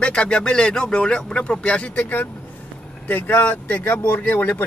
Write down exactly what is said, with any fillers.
Me cambiarme el nombre, una propiedad si tengan, tenga, tenga morgue, o le